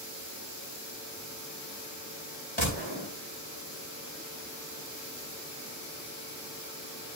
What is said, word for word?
(no speech)